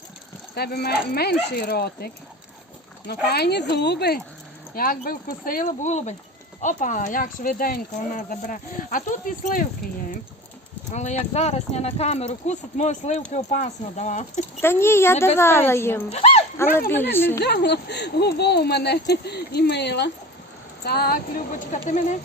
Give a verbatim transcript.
В тебе менший ротик. Ну файні зуби. Як би вкусила, було б. Опа, як швиденько вона забере. А тут і сливки є. Але як зараз я на камеру кусить, мої сливки опасно давати. Та ні, я давала їм. Але більше. Мене не взяла, губу у мене і мила. Так, Любочка, ти мене